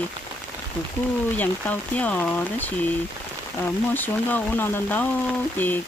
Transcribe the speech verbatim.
cụ cụ yang tàu tiêu đó chỉ mua xuống đâu uống nào đâu thì